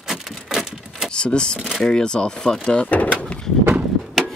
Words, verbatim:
So this area is all fucked up.